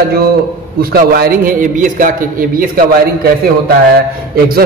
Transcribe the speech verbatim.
जो उसका वायरिंग है एबीएस का, एबीएस का वायरिंग कैसे होता है, एग्जॉस्ट